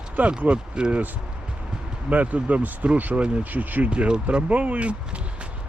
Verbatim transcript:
Так от методом струшування чуть-чуть його втрамбовую.